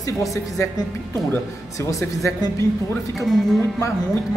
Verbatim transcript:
se você fizer com pintura. Se você fizer com pintura, fica muito, mas muito